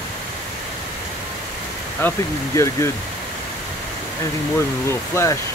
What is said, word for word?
I don't think we can get a good anything more than a little flash